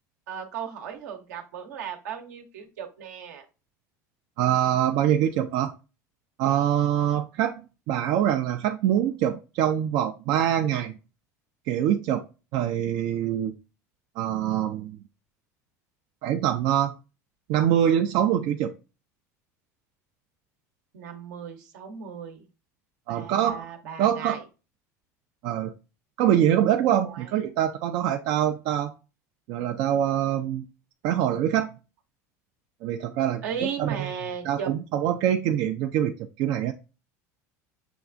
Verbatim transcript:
Ờ, câu hỏi thường gặp vẫn là bao nhiêu kiểu chụp nè? À, bao nhiêu kiểu chụp hả? Ờ, khách bảo rằng là khách muốn chụp trong vòng ba ngày. Kiểu chụp thì, ờm khoảng tầm, ơ, năm mươi đến sáu mươi kiểu chụp. năm mươi, sáu mươi, Ờ, có ba ba có có ngày. ờ, có bị gì hay có bị ít quá hông? Thì có gì Wow! tao tao tao có thể tao tao, gọi là, tao, ơ, phản hồi lại với khách. Tại vì thật ra là lúc Ý tao mà tao chụp cũng không có cái kinh nghiệm trong cái việc chụp kiểu này á.